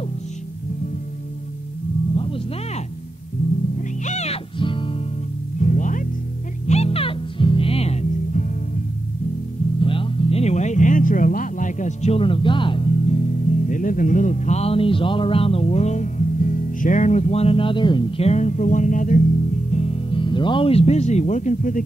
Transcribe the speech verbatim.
Ouch! What was that? An ant! What? An ant! Ant. Well, anyway, ants are a lot like us children of God. They live in little colonies all around the world, sharing with one another and caring for one another. And they're always busy working for the